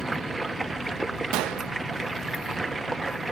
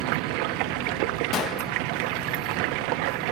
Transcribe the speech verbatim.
(no speech)